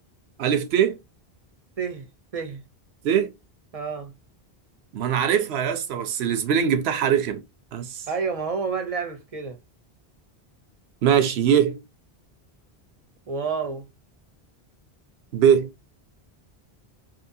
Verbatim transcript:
الف ت. ت. ت. ت. اه. ما انا عارفها يا اسطى، بس السبيلنج بتاعها رخم بس. ايوه، ما هو بقى اللعب في كده. ماشي. ي. واو. ب.